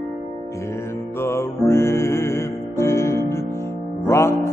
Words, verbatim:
In the rifted rock